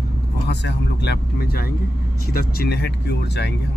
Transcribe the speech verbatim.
वहाँ से हम लोग लेफ्ट में जाएंगे, सीधा चिन्हट की ओर जाएंगे हम।